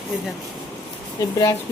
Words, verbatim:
এই ব্রাশ